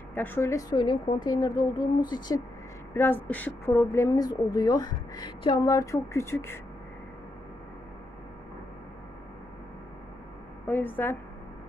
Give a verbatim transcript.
Ya şöyle söyleyeyim, konteynerde olduğumuz için biraz ışık problemimiz oluyor. Camlar çok küçük. O yüzden